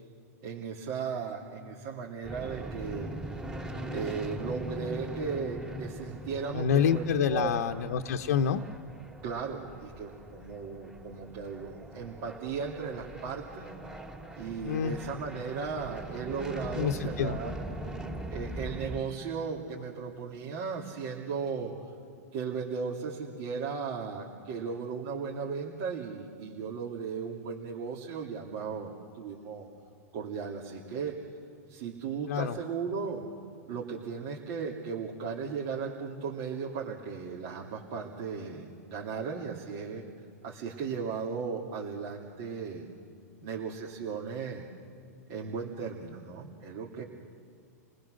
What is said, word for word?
en esa, en esa manera de que eh, logré que, que sintiéramos En el como inter el de la todo. negociación, ¿no? Claro, y que como, como que hay empatía entre las partes y de esa Mm, manera he tiene logrado sentido. cerrar eh, el negocio que me proponía, haciendo que el vendedor se sintiera que logró una buena venta y, y yo logré un buen negocio y ambos tuvimos cordial. Así que si tú estás Claro. seguro, lo que tienes que, que buscar es llegar al punto medio para que las ambas partes ganaran y así es, así es que he llevado adelante negociaciones en buen término, ¿no? Es lo que